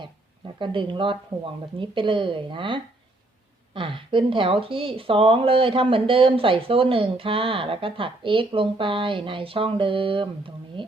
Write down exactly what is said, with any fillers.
แล้วก็ดึงลอดห่วงแบบนี้ไปเลยนะอ่ะขึ้นแถวที่สองเลยทำเหมือนเดิมใส่โซ่หนึ่งค่ะแล้วก็ถัก x ลงไปในช่องเดิมตรงนี้